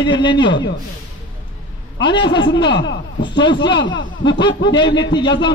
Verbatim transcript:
belirleniyor. Anayasasında sosyal hukuk devleti yazan